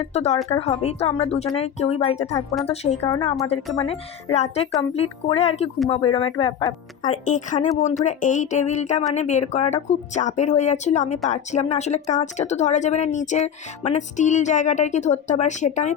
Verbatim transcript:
তো দরকার হবেই, তো আমরা দুজনের কেউই বাড়িতে থাকবো না, তো সেই কারণে আমাদেরকে মানে রাতে কমপ্লিট করে আর কি ঘুমাবো এরকম একটা ব্যাপার। আর এখানে বন্ধুরা এই টেবিলটা মানে বের করাটা খুব চাপের হয়ে যাচ্ছিলো, আমি পারছিলাম না। আসলে কাঁচটা তো ধরা যাবে না, নিচের মানে স্টিল জায়গাটা আর কি ধরতে হবে, আর সেটা আমি